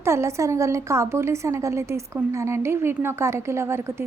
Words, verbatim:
తెల్ల శనగల్ని కాబూలీ శనగల్ని తీసుకుంటున్నానండి. వీటిని ఒక అరకిలో వరకు